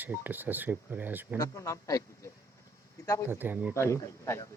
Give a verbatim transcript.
একটু সাবস্ক্রাইব করে আসবেন, তাতে আমি একটু